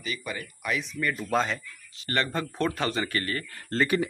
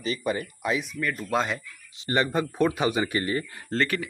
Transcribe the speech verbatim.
देख पा रहे आइस में डूबा है लगभग फोर थाउजेंड के लिए, लेकिन